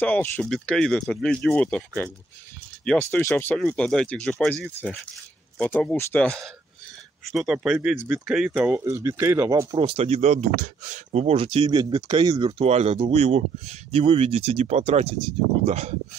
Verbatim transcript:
считал, что биткоин это для идиотов, как бы. Я остаюсь абсолютно на этих же позициях, потому что что-то поиметь с биткоина, с биткоина вам просто не дадут. Вы можете иметь биткоин виртуально, но вы его не выведете, не потратите никуда.